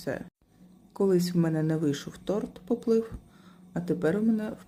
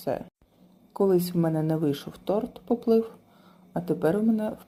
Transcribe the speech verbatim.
Все. Колись в мене не вийшов торт, поплив, а тепер у мене